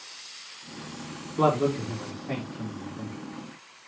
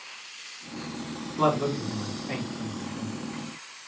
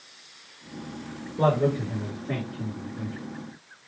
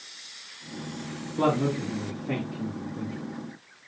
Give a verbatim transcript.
Love looking at her, faint from the